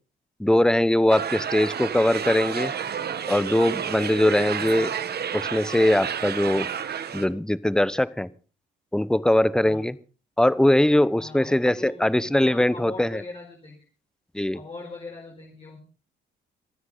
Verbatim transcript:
दो रहेंगे वो आपके स्टेज को कवर करेंगे, और दो बंदे जो रहेंगे उसमें से आपका जो जो जितने दर्शक हैं उनको कवर करेंगे। और वही जो उसमें से जैसे एडिशनल इवेंट होते अवार्ड हैं। वगैरह जो देंगे, जी। अवार्ड वगैरह जो देंगे हम।